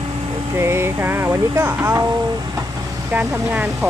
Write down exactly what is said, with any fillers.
โอเคค่ะวันนี้ก็เอาการทำงานของ